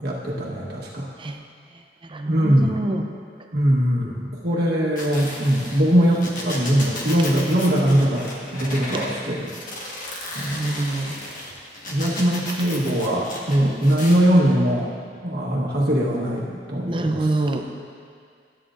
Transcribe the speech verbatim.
やってたね、確か。へえ、なるほうん。ど。うんうん。これは、うん、僕もや多分読んだ読んだかなんか出てるかして、あの東町敬吾はもう何を読んでも、まあ、あの外れはないと思なるいます。ほど。